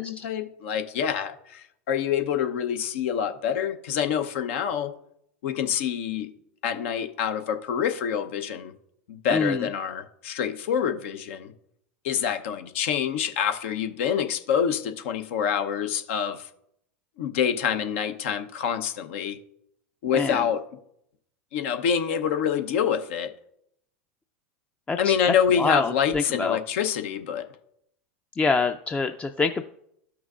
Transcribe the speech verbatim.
type? Like, yeah, are you able to really see a lot better? Because I know for now, we can see at night out of our peripheral vision better Mm. than our straightforward vision. Is that going to change after you've been exposed to twenty-four hours of daytime and nighttime constantly Man, without, you know, being able to really deal with it? I that's mean, I that's know we have wild to think lights and about. electricity, but Yeah, to to think of